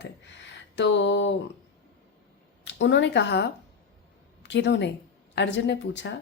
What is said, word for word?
थे। तो उन्होंने कहा, किन्होंने, अर्जुन ने पूछा